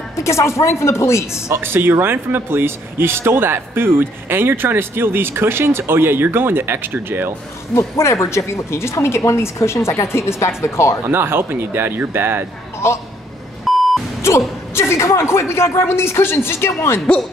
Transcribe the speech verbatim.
Because I was running from the police. Oh, so you're running from the police, you stole that food, and you're trying to steal these cushions? Oh yeah, you're going to extra jail. Look, whatever, Jeffy. Look, can you just help me get one of these cushions? I gotta take this back to the car. I'm not helping you, Daddy. You're bad. Uh, Jeffy, come on, quick. We gotta grab one of these cushions. Just get one. Well,